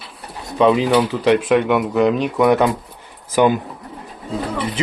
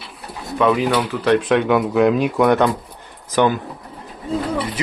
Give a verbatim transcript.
z Pauliną tutaj przegląd w gołębniku. One tam są